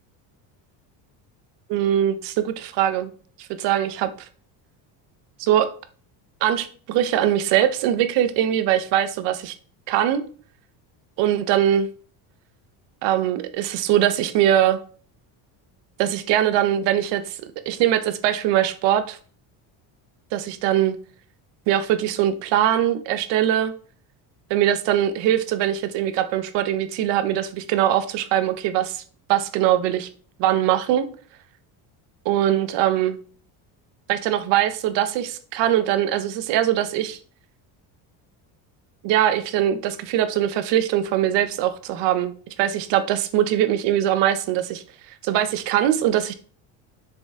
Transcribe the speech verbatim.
Hm, das ist eine gute Frage. Ich würde sagen, ich habe so Ansprüche an mich selbst entwickelt irgendwie, weil ich weiß, so was ich kann. Und dann ähm, ist es so, dass ich mir, dass ich gerne dann, wenn ich jetzt, ich nehme jetzt als Beispiel mal Sport, dass ich dann mir auch wirklich so einen Plan erstelle, wenn mir das dann hilft, so wenn ich jetzt irgendwie gerade beim Sport irgendwie Ziele habe, mir das wirklich genau aufzuschreiben, okay, was, was genau will ich wann machen. Und ähm, weil ich dann auch weiß, so dass ich es kann und dann, also es ist eher so, dass ich, ja, ich dann das Gefühl habe, so eine Verpflichtung von mir selbst auch zu haben. Ich weiß nicht, ich glaube, das motiviert mich irgendwie so am meisten, dass ich so weiß, ich kann es und dass ich